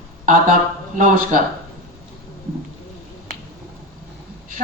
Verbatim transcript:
আদাব, নমস্কার।